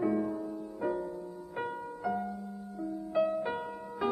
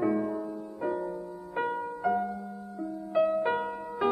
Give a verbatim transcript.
(no speech)